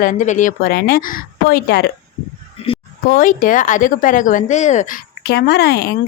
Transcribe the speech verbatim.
வந்து வெளியே போகிறேன்னு போயிட்டார். போயிட்டு அதுக்கு பிறகு வந்து கேமரா எங்கே